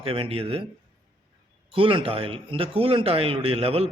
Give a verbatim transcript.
பார்க்க வேண்டியது coolant oil. இந்த கூலண்ட் ஆயிலுடைய லெவல்